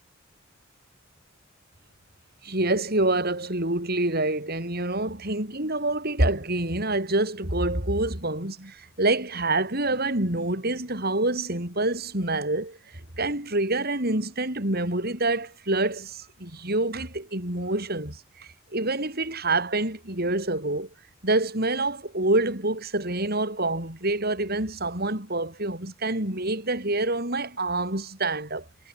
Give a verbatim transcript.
Yes, you are absolutely right. And you know, thinking about it again, I just got goosebumps. Like, have you ever noticed how a simple smell can trigger an instant memory that floods you with emotions? Even if it happened years ago, the smell of old books, rain, or concrete, or even someone perfumes can make the hair on my arms stand up